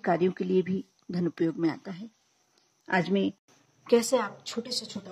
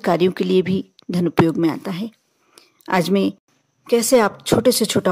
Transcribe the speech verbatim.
कार्यों के लिए भी धन उपयोग में आता है। आज मैं कैसे आप छोटे से छोटा